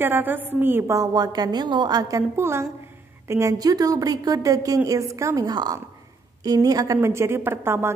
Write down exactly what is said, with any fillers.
secara resmi bahwa Canelo akan pulang dengan judul berikut The King is Coming Home. Ini akan menjadi pertama